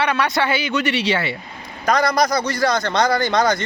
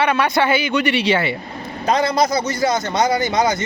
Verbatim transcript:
મારા માસા હે એ ગુજરી ગયા હે. તારા માસા ગુજર્યા છે, મારા નહીં, મારા